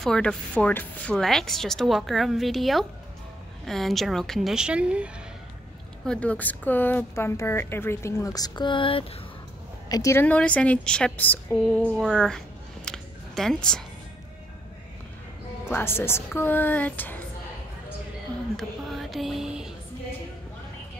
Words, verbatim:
For the Ford Flex, just a walk around video and general condition. Hood looks good, bumper, everything looks good. I didn't notice any chips or dents. Glass is good on the body.